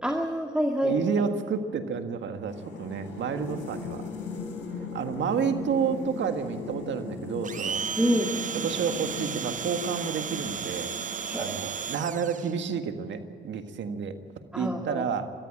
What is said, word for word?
ああ、はいはい入りをはい。作ってって感じだからさ、ちょっとね、ワイルドさには。あの、マウイ島とかでも行ったことあるんだけど、その、うん。私はこっち行って、まあ、交換もできるので、あの、なかなか厳しいけどね、激戦で。って言ったああ、ら、